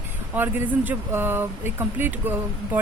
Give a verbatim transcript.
organism जब एक complete body